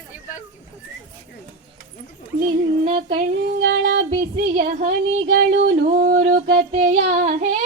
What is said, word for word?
ನಿನ್ನ ಕಣ್ಗಳ ಬಿಸಿಯ ಹನಿಗಳು ನೂರು ಕತೆಯ